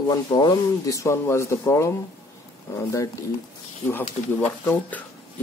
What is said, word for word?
one problem. This one was the problem uh, that you have to be worked out.